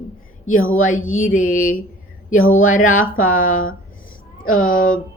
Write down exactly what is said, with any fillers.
यहोवा यीरे, यहोवा Rafa,